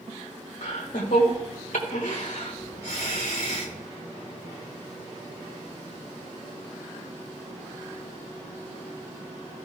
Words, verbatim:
No.